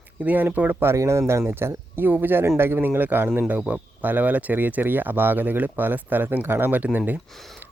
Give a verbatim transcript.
ഇത് ഞാനിപ്പോൾ ഇവിടെ പറയുന്നത് എന്താണെന്ന് വെച്ചാൽ ഈ ഊവുചാൽ ഉണ്ടാക്കിയപ്പോൾ നിങ്ങൾ കാണുന്നുണ്ടാവും ഇപ്പോൾ പല പല ചെറിയ ചെറിയ അപാകതകൾ പല സ്ഥലത്തും കാണാൻ പറ്റുന്നുണ്ട്.